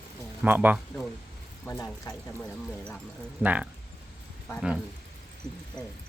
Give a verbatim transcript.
เหมาะบ่โดยมานางไข่แต่เมื่อเมื่อลำเออหนาปลากินแต่